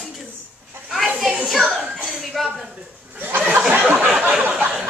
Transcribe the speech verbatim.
I say we kill them, and then we rob them.